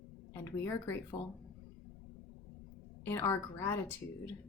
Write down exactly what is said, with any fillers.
and we are grateful. In our gratitude,